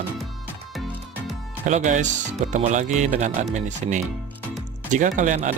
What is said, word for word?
Halo guys, bertemu lagi dengan admin di sini. Jika kalian ada